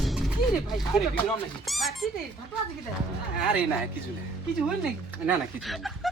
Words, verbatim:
কি রে ভাই আরে বিক্রম নাকি হ্যাঁ কি রে ফাটা দিকে আরে না কিছু না কিছু হই নাকি না না কিছু না